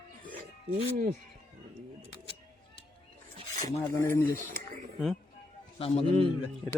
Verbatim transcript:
তোমার নিজস্ব